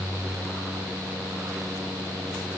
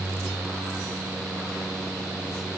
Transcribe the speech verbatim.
(no speech)